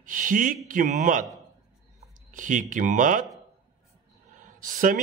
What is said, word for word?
ही किंमत ही किंमत समी